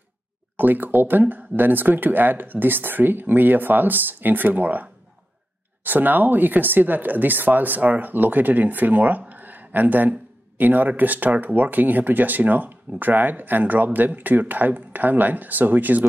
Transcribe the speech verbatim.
click open, then it's going to add these three media files in Filmora. So now you can see that these files are located in Filmora, and then in order to start working you have to just you know drag and drop them to your time timeline, so which is going